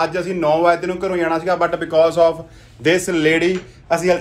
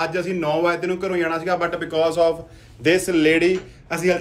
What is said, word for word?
ਅੱਜ ਅਸੀਂ नौ ਵਜੇ ਨੂੰ ਘਰੋਂ ਜਾਣਾ ਸੀਗਾ, but because of this lady ਅਸੀਂ